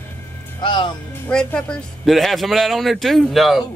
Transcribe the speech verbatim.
Um, red peppers. Did it have some of that on there too? No.